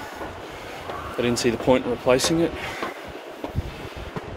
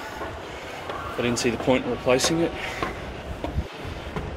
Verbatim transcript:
I didn't see the point in replacing it.